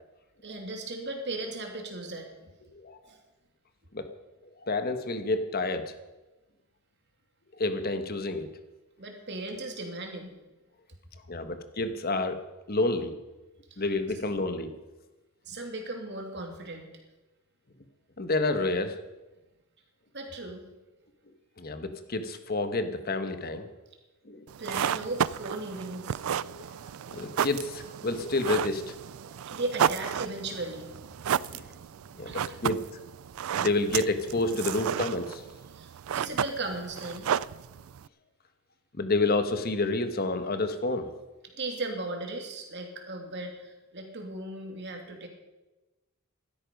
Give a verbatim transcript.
They understand, but parents have to choose that. But parents will get tired every time choosing it. But parents is demanding. Yeah, but kids are lonely. They will become lonely. Some become more confident. And they are rare. But true. Yeah, but kids forget the family time. Like no phone evenings. Kids will still resist. They adapt eventually. Yeah, but kids, they will get exposed to the rude comments. Visible comments then. But they will also see the reels on others' phone. Teach them boundaries, like uh, when, like to whom we have to take.